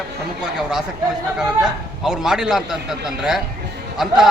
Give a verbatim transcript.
ಪ್ರಮುಖವಾಗಿ ಅವ್ರ ಆಸಕ್ತಿ ವಹಿಸಬೇಕಾಗುತ್ತೆ. ಅವ್ರು ಮಾಡಿಲ್ಲ ಅಂತಂತಂದರೆ ಅಂಥ